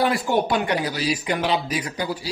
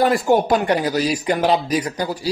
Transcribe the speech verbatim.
हम इसको ओपन करेंगे तो ये इसके अंदर आप देख सकते हैं कुछ